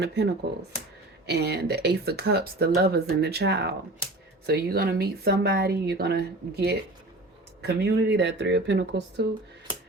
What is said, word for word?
of Pentacles and the Ace of Cups, the Lovers and the Child. So you're going to meet somebody. You're going to get community, that Three of Pentacles too.